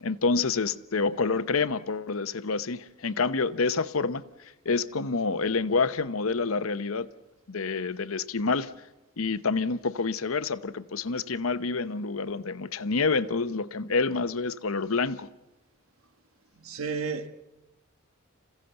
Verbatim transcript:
Entonces, este, o color crema, por decirlo así. En cambio, de esa forma es como el lenguaje modela la realidad de, del esquimal, y también un poco viceversa, porque pues un esquimal vive en un lugar donde hay mucha nieve, entonces lo que él más ve es color blanco. Se,